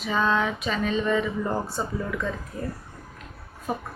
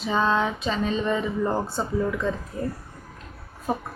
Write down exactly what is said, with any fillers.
ह्या चॅनेलवर vlogs upload करते फक्त